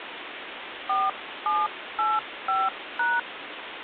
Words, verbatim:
(no speech)